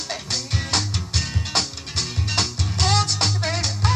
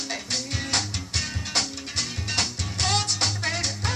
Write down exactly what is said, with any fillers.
(no speech)